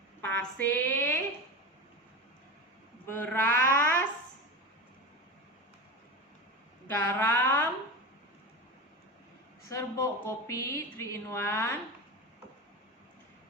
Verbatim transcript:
pasir, beras, garam, serbuk kopi three in one,